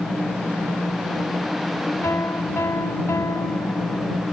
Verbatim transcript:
(no speech)